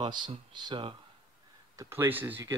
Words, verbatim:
Awesome. So the places you get